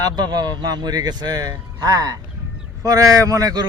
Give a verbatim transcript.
আব্বা বাবা মা মরে গেছে, হ্যাঁ, পরে মনে করো